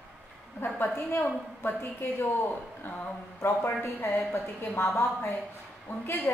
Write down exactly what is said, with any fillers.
अगर पति ने उन पति के जो प्रॉपर्टी है, पति के माँ बाप है, उनके